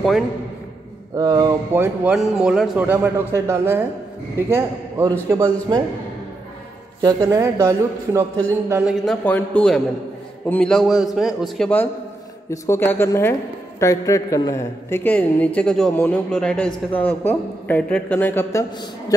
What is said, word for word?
Point point one molar sodium hydroxide डालना है, ठीक है। और उसके बाद इसमें क्या करना है, डाइल्यूट फिनोल्फ्थालीन डालना कितना, पॉइंट टू एम एल वो मिला हुआ है उसमें। उसके बाद इसको क्या करना है, टाइट्रेट करना है, ठीक है। नीचे का जो अमोनियम क्लोराइड है इसके साथ आपको टाइट्रेट करना है। कब तक,